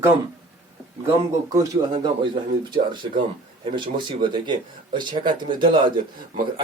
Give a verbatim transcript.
غم غم گوٚو کٲنٛسہِ چھُ آسان غم أسۍ دَپان ہُمِس بِچارَس چھُ غم ہُمِس چھِ مُصیٖبت کینٛہہ أسۍ چھِ ہٮ۪کان تٔمِس دِلا دِتھ مگر